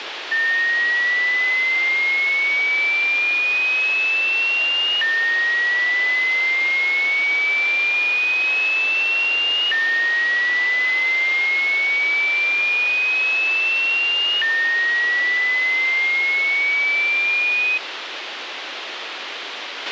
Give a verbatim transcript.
(no speech)